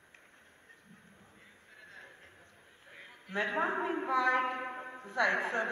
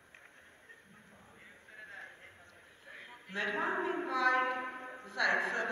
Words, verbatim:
Med one wing wide, the side service